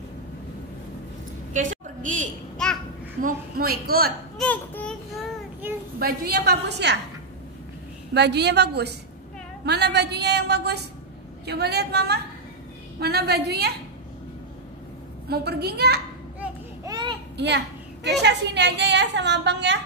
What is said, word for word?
Kesha pergi. Ya. Mau mau ikut? Bajunya bagus ya? Bajunya bagus. Mana bajunya yang bagus? Coba lihat mama. Mana bajunya? Mau pergi nggak? Iya. Kesha sini aja ya sama abang ya.